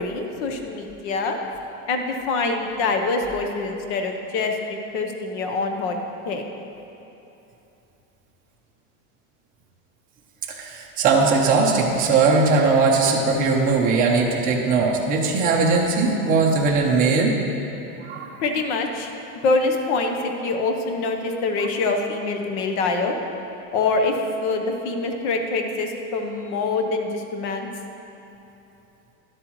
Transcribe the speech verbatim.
social media, amplifying diverse voices instead of just posting your own hot take. Sounds exhausting. So every time I watch a superhero movie, I need to take notes. Did she have agency? Was the villain male? Pretty much. Bonus points if you also notice the ratio of female to male dialogue, or if uh, the female character exists for more than just romance.